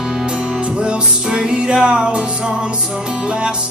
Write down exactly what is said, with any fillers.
Twelve straight hours on some blast